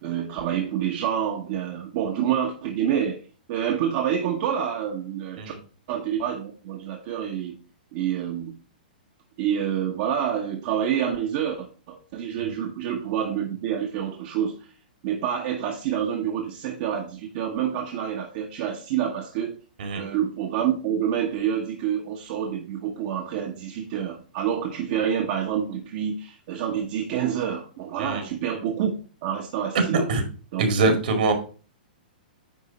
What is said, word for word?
euh, travailler pour des gens, bien, bon, du moins, entre guillemets, euh, un peu travailler comme toi, là, euh, un téléphone, mon ordinateur, et, et, euh, et euh, voilà, euh, travailler à mes heures. C'est-à-dire, j'ai, j'ai le pouvoir de me libérer, aller faire autre chose, mais pas être assis dans un bureau de sept heures à dix-huit heures, même quand tu n'as rien à faire, tu es assis là parce que euh, le programme, le règlement intérieur dit qu'on sort des bureaux pour rentrer à dix-huit heures, alors que tu fais rien, par exemple, depuis, j'ai envie de dire, quinze heures. Bon, voilà, tu perds beaucoup en restant assis. Donc, exactement.